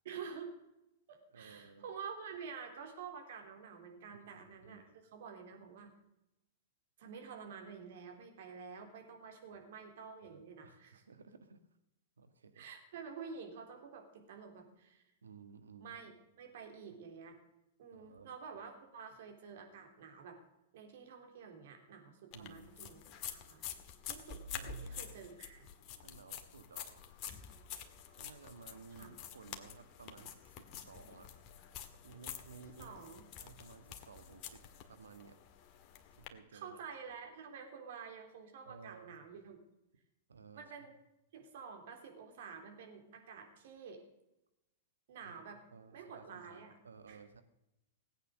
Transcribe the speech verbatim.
เพราะว่าเพื่อนเมียก็ชอบอากาศหนาวๆเหมือนกันแต่อันนั้นน่ะคือเขาบอกเลยนะบอกว่าจะไม่ทรมานตัวเองแล้วไม่ไปแล้วไม่ต้องมาชวนไม่ต้องอย่างนี้เลยนะ โอเคเพื่อนเป็นผู้หญิงเขาจะพูดแบบติดตลกแบบอืมอืมไม่ไม่ไปอีกอย่างเงี้ยอืมเออเราแบบว่าคุณปาเคยเจออากาศหนาวแบบในที่ท่องเที่ยวอย่างเงี้ยหนาวสุดประมาณกี่องศาคะที่สุดที่สุดที่เคยเจอมาหนาวสุดอ่ะน่าจะประมาณมีค่ะฝนนะครับประมาณสิบสองอ่ะมีมีมีสองประมาณสิบสองถึงสิบประมาณเนี้ยเคยเจอเข้าใจแล้วทำไมคุณวายังคงชอบเออากาศหนาวอยู่เออมันเป็นสิบสองกับสิบองศามันเป็นอากาศที่หนาวแบบเราไม่โหดร้ายอ่ะเออเออใช่